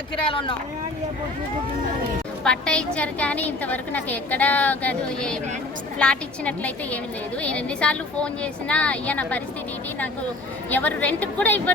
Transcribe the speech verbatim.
కిరాయిలు ఉన్నాం. పట్టా ఇచ్చారు కానీ ఇంతవరకు నాకు ఎక్కడ గదు ఫ్లాట్ ఇచ్చినట్లయితే ఏమి లేదు. ఎన్నిసార్లు ఫోన్ చేసినా ఇయ్య నా పరిస్థితి ఇది, నాకు ఎవరు రెంట్కి కూడా ఇవ్వరు.